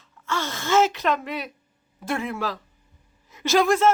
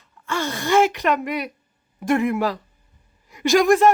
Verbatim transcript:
à réclamer de l'humain. Je vous